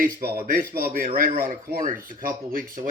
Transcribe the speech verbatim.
Baseball, baseball being right around the corner, just a couple weeks away.